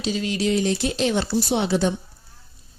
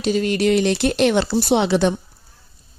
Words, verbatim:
മറ്റൊരു വീഡിയോയിലേക്ക് ഏവർക്കും സ്വാഗതം.